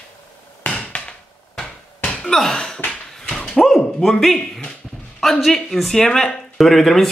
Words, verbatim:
Uh, buondì! Oggi insieme dovrei vedermi insieme